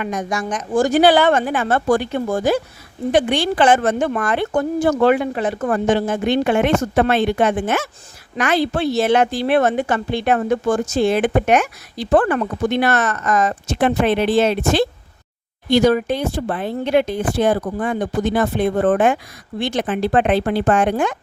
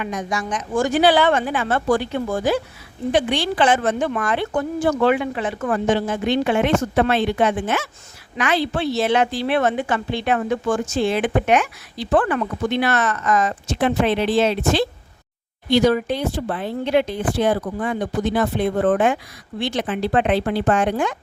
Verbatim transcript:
பண்ணதாங்க. ஒரிஜினலாக வந்து நம்ம பொரிக்கும் போது இந்த க்ரீன் கலர் வந்து மாறி கொஞ்சம் கோல்டன் கலருக்கு வந்துடுங்க. க்ரீன் கலரே சுத்தமாக இருக்காதுங்க. நான் இப்போ எல்லாத்தையுமே வந்து கம்ப்ளீட்டாக வந்து பொரித்து எடுத்துட்டேன். இப்போது நமக்கு புதினா சிக்கன் ஃப்ரை ரெடி ஆகிடுச்சு. இதோட டேஸ்ட்டு பயங்கர டேஸ்டியாக இருக்குங்க. அந்த புதினா ஃப்ளேவரோட வீட்டில் கண்டிப்பாக ட்ரை பண்ணி பாருங்கள்.